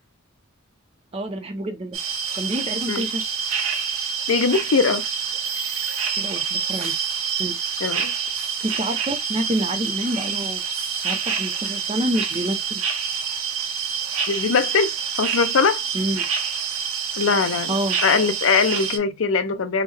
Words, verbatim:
اه ده انا بحبه جدا، ده كان بيجي تقريبا كل مم. شهر بيجيب كتير اه. كده بتفرج عليه. مم. اه كنت عارفه سمعت ان عادل امام بقاله مش عارفه خمستاشر سنه مش بيمثل. مش بيمثل خمستاشر سنة؟ امم لا لا لا اه اقل اقل من كده كتير، لانه كان بيعمل